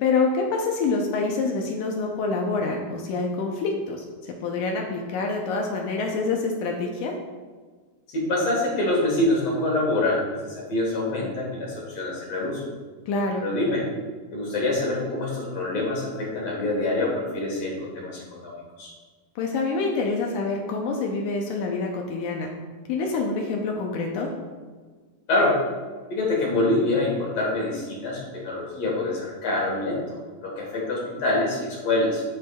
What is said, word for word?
Pero, ¿qué pasa si los países vecinos no colaboran o si hay conflictos? ¿Se podrían aplicar de todas maneras esas estrategias? Si pasase que los vecinos no colaboran, los desafíos aumentan y las opciones se reducen. Claro. Pero dime, ¿te gustaría saber cómo estos problemas afectan la vida diaria o prefieres seguir con temas económicos? Pues a mí me interesa saber cómo se vive eso en la vida cotidiana. ¿Tienes algún ejemplo concreto? Claro, fíjate que en Bolivia importar medicinas o tecnología puede ser caro y lento, lo que afecta a hospitales y escuelas.